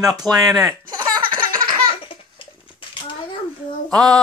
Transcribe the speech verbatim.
the planet. Oh.